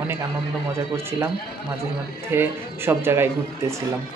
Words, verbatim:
অনেক আনন্দ মজা করছিলাম, মাঝে মধ্যে সব জায়গায় ঘুরতেছিলাম।